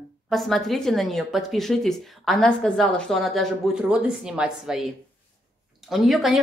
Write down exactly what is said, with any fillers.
Посмотрите на нее, подпишитесь. Она сказала, что она даже будет роды снимать свои. У нее, конечно,